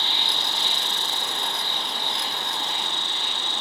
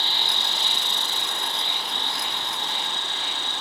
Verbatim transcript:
(no speech)